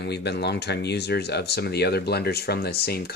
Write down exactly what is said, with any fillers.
We've been longtime users of some of the other blenders from the same